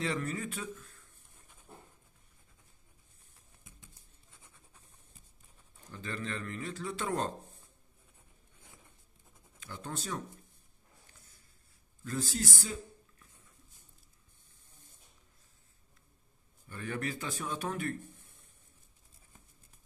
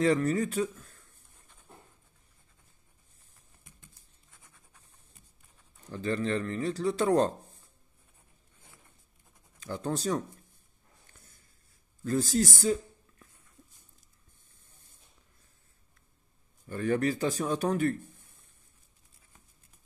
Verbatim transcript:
Dernière minute. La dernière minute, le trois. Attention. Le six. Réhabilitation attendue.